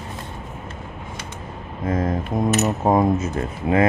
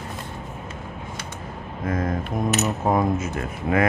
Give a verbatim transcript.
えー、こんな感じですね。